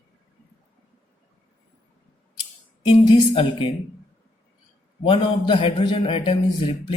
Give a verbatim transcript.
In this alkane, one of the hydrogen atom is replaced